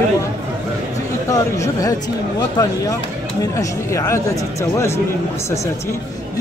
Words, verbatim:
في إطار جبهة وطنية من أجل إعادة التوازن المؤسساتي